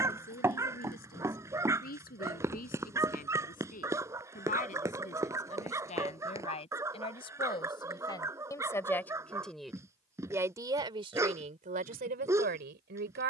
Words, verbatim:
facility resistance increase with the increased extent of the state, provided the citizens understand their rights and are disposed to defend. Same subject continued. The idea of restraining the legislative authority in regard